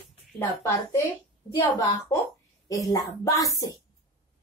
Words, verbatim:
La parte de abajo es la base.